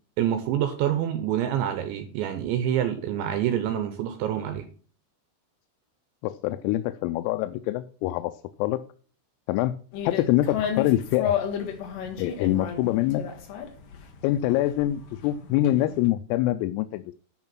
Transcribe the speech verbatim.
المفروض اختارهم بناء على ايه؟ يعني ايه هي المعايير اللي انا المفروض اختارهم عليها؟ بص، انا كلمتك في الموضوع ده قبل كده وهبسطها لك. تمام. You حته ان to انت تختار kind of throw الفئه a little bit behind you آه، and المطلوبه run to منك. that side. انت لازم تشوف مين الناس المهتمه بالمنتج بتاعك.